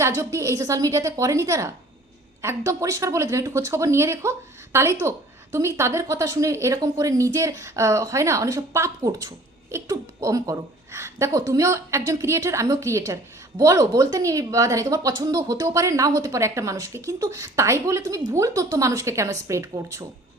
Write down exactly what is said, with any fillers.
আজ অব্দি এই সোশ্যাল মিডিয়াতে করেনি তারা? একদম পরিষ্কার বলে দিলেন, একটু খোঁজখবর নিয়ে রেখো, তাহলেই তো তুমি তাদের কথা শুনে এরকম করে নিজের হয় না অনেক সব পাপ করছো, একটু কম করো। দেখো তুমিও একজন ক্রিয়েটার, আমিও ক্রিয়েটার, বলো, বলতে বাধা নেই, তোমার পছন্দ হতেও পারে নাও হতে পারে একটা মানুষকে, কিন্তু তাই বলে তুমি ভুল তথ্য মানুষকে কেন স্প্রেড করছো?